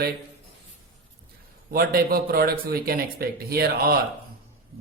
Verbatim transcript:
Right? What type of products we can expect? Here are